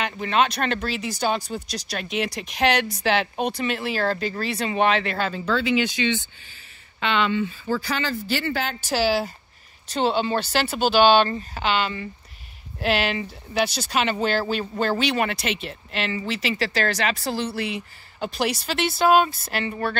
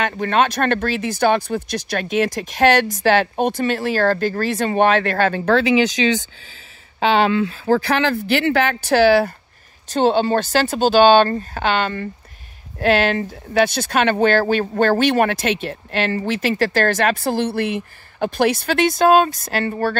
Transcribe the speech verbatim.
We're not trying to breed these dogs with just gigantic heads that ultimately are a big reason why they're having birthing issues. Um, we're kind of getting back to, to a more sensible dog. Um, and that's just kind of where we, where we want to take it. And we think that there's absolutely a place for these dogs, and we're going